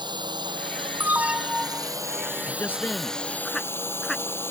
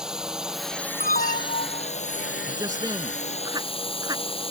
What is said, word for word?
Just then, crack, crack,